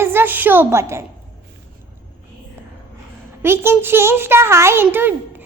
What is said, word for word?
is the show button. We can change the high into